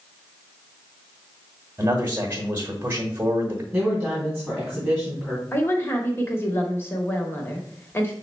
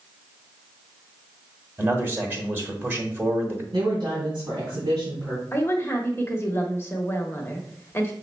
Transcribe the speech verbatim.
Another section was for pushing forward the... They were diamonds for exhibition purposes. Are you unhappy because you love him so well, Mother? And